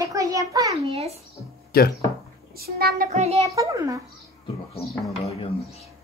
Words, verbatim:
Kolye yapar mıyız? Gel. Şimdiden de kolye yapalım mı? Dur bakalım, ona daha gelmedik.